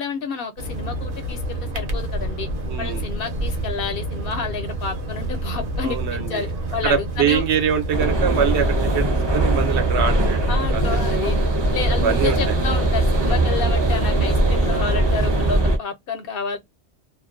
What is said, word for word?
అంటే మనం ఒక సినిమాకి ఒకటి తీసుకెళ్తే సరిపోదు కదండి. మనం సినిమాకి తీసుకెళ్ళాలి, సినిమా హాల్ దగ్గర పాప్కార్న్ ఉంటే పాప్కార్న్ ఇప్పించాలి. వాళ్ళు అడుగుతానే ఏరియా ఉంటే గనుక మళ్ళీ అక్కడ టికెట్ తీసుకొని మళ్ళీ అక్కడ ఆర్డర్ చెప్తా ఉంటారు. సినిమాకి వెళ్ళామంటే నాకు ఐస్ క్రీమ్ కావాలంటారు, ఒక లోకల్ పాప్కార్న్ కావాలి